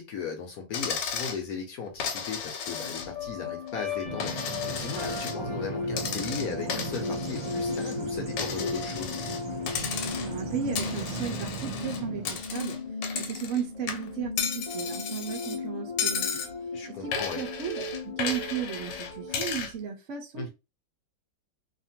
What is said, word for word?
que dans son pays, il y a souvent des élections anticipées parce que bah, les partis n'arrivent pas à se détendre. Dis-moi, tu penses vraiment qu'un pays avec un seul parti est plus stable ou ça dépend vraiment d'autres choses? Un pays avec un seul parti peut sembler plus stable, mais c'est souvent une stabilité artificielle, hein, sans vraie concurrence politique. Je comprends, ouais. Ce qui compte surtout, qualité de l'institution, mais c'est la façon... Mmh.